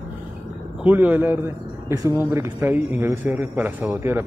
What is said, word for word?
Julio Velarde es un hombre que está ahí en el U C R para sabotear a